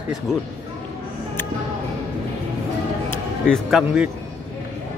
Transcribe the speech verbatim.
It's good. It's come with